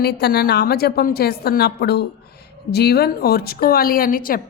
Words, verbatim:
అని తన నామజపం చేస్తున్నప్పుడు జీవన్ ఓర్చుకోవాలి అని చెప్పారు.